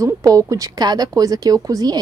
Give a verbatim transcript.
um pouco de cada coisa que eu cozinhei.